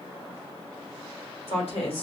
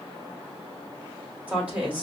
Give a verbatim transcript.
thought is